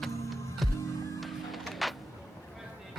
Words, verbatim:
(no speech)